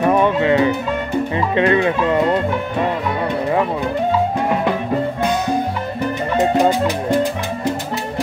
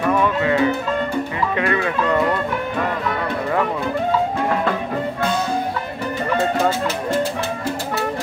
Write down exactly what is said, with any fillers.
No, hombre, es increíble ese baboso. No, no, no, veámoslo. Espectáculo.